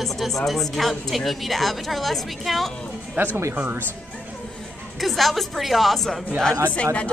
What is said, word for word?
Does, does, does count taking me to Avatar last week count? That's gonna be hers. Because that was pretty awesome. Yeah, I'm just I, saying I, that.